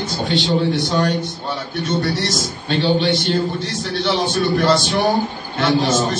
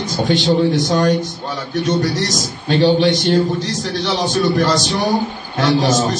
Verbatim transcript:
Officially the site. Voilà, que Dieu bénisse. May God bless you. Pour dire, c'est déjà lancé l'opération. And uh,